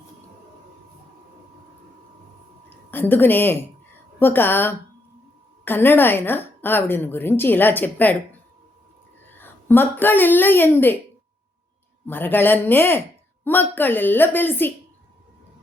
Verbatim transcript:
అందుకనే ఒక కన్నడ ఆయన ఆవిడని గురించి ఇలా చెప్పాడు. మಕ್ಕಳೆಲ್ಲ ಎಂದೆ ಮರಗಳನ್ನೇ ಮಕ್ಕಳೆಲ್ಲ ಬೆಳೆಸಿ